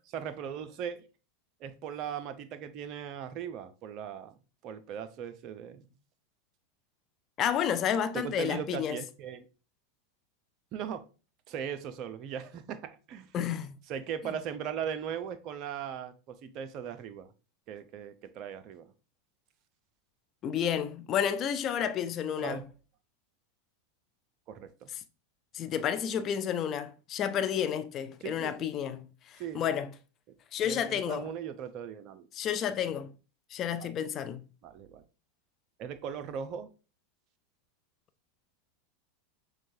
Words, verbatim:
se reproduce es por la matita que tiene arriba, por, la, por el pedazo ese de... Ah, bueno, sabes bastante de las piñas. Que... No, sé eso solo y ya. Sé que para sembrarla de nuevo es con la cosita esa de arriba, que, que, que trae arriba. Bien, bueno, entonces yo ahora pienso en una. Correcto. Si te parece, yo pienso en una. Ya perdí en este, sí, en una piña. Sí. Bueno, yo ya tengo. Una y yo trato de adivinarlo. Yo ya tengo, ya la estoy pensando. Vale, vale. ¿Es de color rojo?